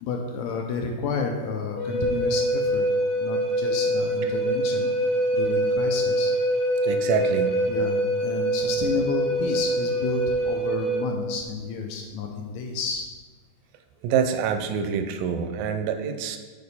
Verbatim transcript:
but uh, they required uh, continuous effort, not just uh, intervention during crisis. Exactly. Yeah, and sustainable peace is built over months and years, not in days. That's absolutely true. And it's